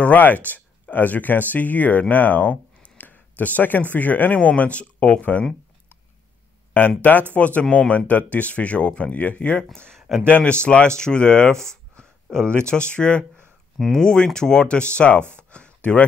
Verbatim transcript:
Right, as you can see here now, the second fissure, any moment's open, and that was the moment that this fissure opened here, here. And then it sliced through the Earth uh, lithosphere, moving toward the south.